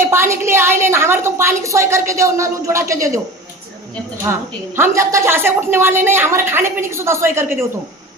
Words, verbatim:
पानी के लिए आए लेना, हमारे तुम पानी की सोई करके दो, नल जोड़ा के दे दो। हाँ, हम जब तक यहाँ से उठने वाले नहीं, हमारे खाने पीने की सुधा सोई करके दो तुम।